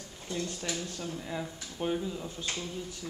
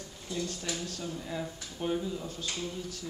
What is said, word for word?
genstande, som er rykket og forsvundet til